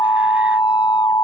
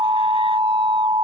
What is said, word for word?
(no speech)